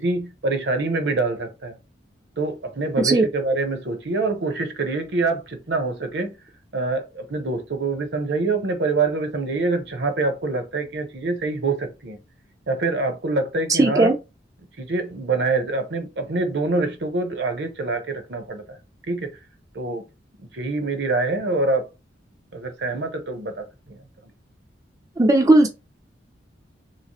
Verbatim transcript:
किसी परेशानी में भी डाल सकता है। तो अपने भविष्य जी। के बारे में सोचिए और कोशिश करिए कि आप जितना हो सके अ, अपने दोस्तों को भी समझाइए, अपने परिवार को भी समझाइए अगर जहाँ पे आपको लगता है कि ये चीज़ें सही हो सकती हैं या फिर आपको लगता है कि ठीक हाँ, है। चीज़ें बनाए अपने अपने दोनों रिश्तों को आगे चला के रखना पड़ता है, ठीक है? तो यही मेरी राय है और आप अगर सहमत हैं तो बता सकती हैं आप। बिल्कुल